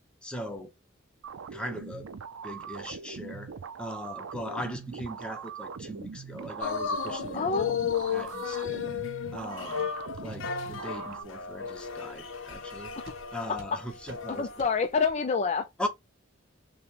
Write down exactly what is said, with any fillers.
So, kind of a big-ish share. Uh, but I just became Catholic like two weeks ago. Like I was officially oh. at Easter. Uh, like the day before Francis died, actually. Uh, I'm sorry, I don't mean to laugh. Oh.